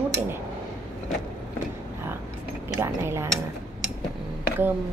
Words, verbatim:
Hút đây này. Đó, cái đoạn này là cơm